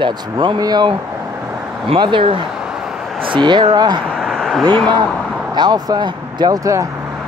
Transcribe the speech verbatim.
That's Romeo, Mother, Sierra, Lima, Alpha, Delta,